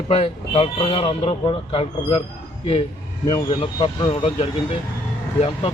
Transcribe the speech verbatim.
పై collector గారు అందరూ కూడా కలెక్టర్ గారికి మేము వినతి పత్రం ఇవ్వడం జరిగింది. ఎంత